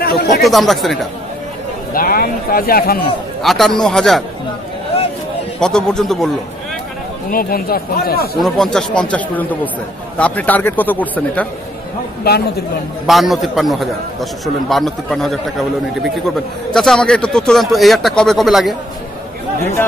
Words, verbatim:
তো কত দাম রাখছেন এটা? দাম চাইছে আটান্ন আটান্ন হাজার। কত পর্যন্ত বললো? উনপঞ্চাশ পঞ্চাশ উনপঞ্চাশ পঞ্চাশ পর্যন্ত বলছে। তা আপনি টার্গেট কত করছেন এটা? বান্ন তিপ্পান্ন হাজার। দর্শক শুনলেন, বান্ন তিপ্পান্ন হাজার টাকা হলেও এটা বিক্রি করবেন। চাচা আমাকে একটা তথ্য দেন তো, এই একটা কবে কবে লাগে?